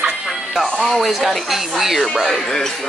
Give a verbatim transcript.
I always gotta eat weird, bro.